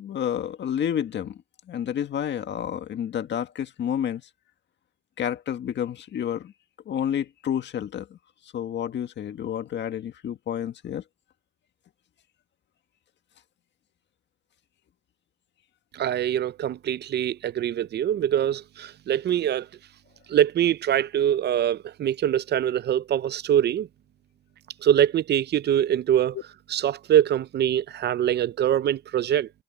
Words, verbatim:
uh, live with them. And that is why uh, in the darkest moments characters becomes your only true shelter. So what do you say? Do you want to add any few points here? I, you know, completely agree with you because let me uh, let me try to uh, make you understand with the help of a story. So let me take you to into a software company handling a government project.